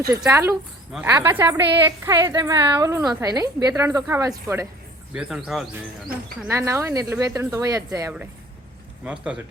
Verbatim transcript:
ચાલુ આ પાછા આપણે એક ખાઈએ તો એમાં ઓલું ન થાય નહીં, બે ત્રણ તો ખાવા જ પડે. બે ત્રણ ખાવા જ જોઈએ, નાના હોય ને એટલે બે ત્રણ તો વયા જ જાય આપણે. મસ્ત છે.